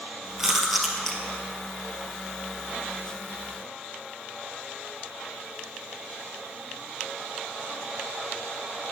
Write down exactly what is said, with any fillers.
(no speech)